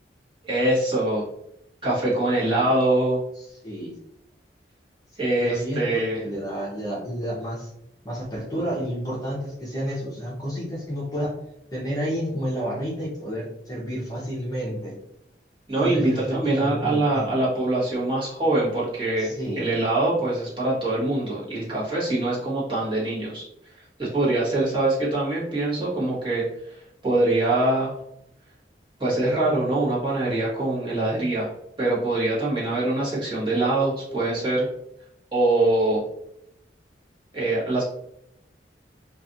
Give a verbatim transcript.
Eso, café con helado, Sí, sí, está bien porque este, le da, le da, le da más, más apertura y lo importante es que sean eso, sean cositas que uno pueda tener ahí en, como en la barrita y poder servir fácilmente. no, No invita necesita también a, a la, a ningún... la población más joven porque el Sí, helado pues es para todo el mundo y el café sí no es como tan de niños. Entonces podría ser, ¿sabes qué? También pienso como que podría, pues es raro, ¿no? Una panadería con heladería, pero podría también haber una sección de helados, puede ser, o eh, las